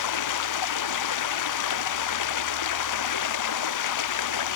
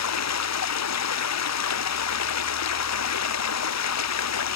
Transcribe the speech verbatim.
(no speech)